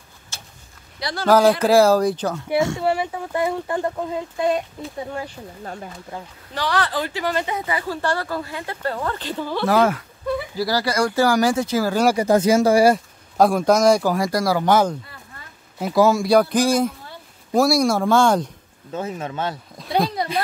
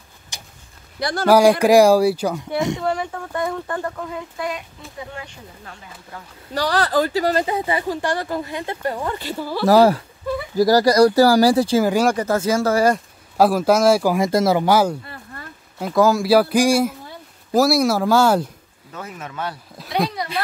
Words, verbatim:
Yo no, no les creo, bicho. Que últimamente me estoy juntando con gente internacional. No, me dejan trabajar. No, últimamente se está juntando con gente peor que nosotros. No, yo creo que últimamente Chimirrín lo que está haciendo es juntándose con gente normal. Ajá. En cambio aquí, un innormal. Dos innormal. Tres innormal.